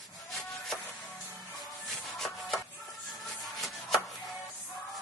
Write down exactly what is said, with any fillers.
(no speech)